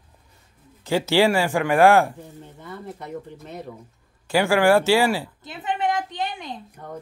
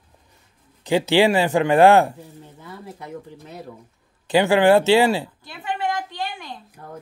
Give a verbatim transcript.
¿Qué tiene enfermedad? Enfermedad me cayó primero. ¿Qué enfermedad tiene? ¿Qué enfermedad tiene?